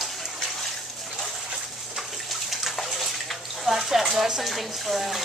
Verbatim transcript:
Watch out, there are some things for him.